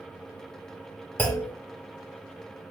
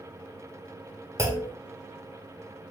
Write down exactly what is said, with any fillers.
(no speech)